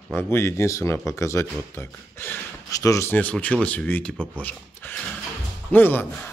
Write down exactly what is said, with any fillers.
Могу единственное показать вот так. Что же с ней случилось, увидите попозже. Ну и ладно.